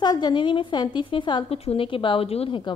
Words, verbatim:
साल जनवरी में सैंतीसवें साल को छूने के बावजूद है